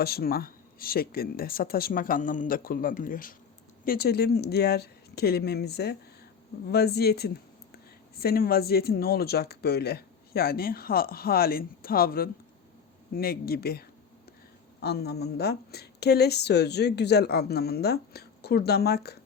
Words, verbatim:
sataşma şeklinde, sataşmak anlamında kullanılıyor. Geçelim diğer kelimemize. Vaziyetin. Senin vaziyetin ne olacak böyle? Yani ha, halin, tavrın ne gibi anlamında. Keleş sözcüğü güzel anlamında. Kurdamak